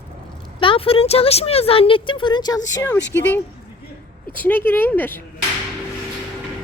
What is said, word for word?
Ben fırın çalışmıyor zannettim. Fırın çalışıyormuş. Gideyim. İçine gireyim bir.